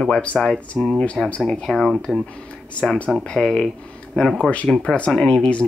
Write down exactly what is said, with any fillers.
the websites and your Samsung account and Samsung Pay. And then of course you can press on any of these